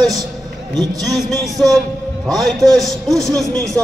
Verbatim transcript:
ikki yuz ming so'm, qaytish uch yuz ming so'm.